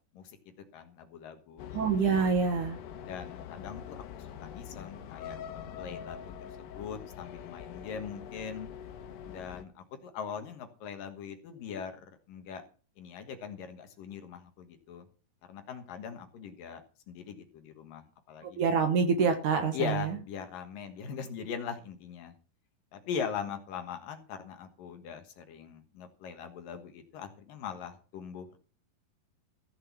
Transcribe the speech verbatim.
musik gitu kan, lagu-lagu Oh, iya gitu. iya. Dan kadang tuh aku suka iseng kayak nge-play lagu tersebut sambil main game mungkin, dan aku tuh awalnya nge-play lagu itu biar enggak ini aja kan, biar enggak sunyi rumah aku gitu. Karena kan kadang aku juga sendiri gitu di rumah, Oh, apalagi biar rame gitu ya, Kak, iya, rasanya? biar rame, biar enggak sendirian lah intinya. Tapi ya lama-kelamaan karena aku udah sering nge-play lagu-lagu itu akhirnya malah tumbuh